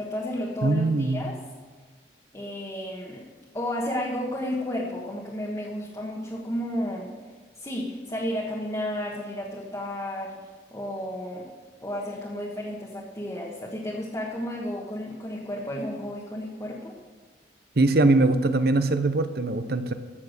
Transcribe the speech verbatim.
Trato de hacerlo todos los Mm, días. eh, o hacer algo con el cuerpo, como que me, me gusta mucho como, sí, salir a caminar, salir a trotar o, o hacer como diferentes actividades. ¿A ti te gusta como algo con, con el cuerpo, algún hobby con el cuerpo? Sí, sí, a mí me gusta también hacer deporte, me gusta entrenar.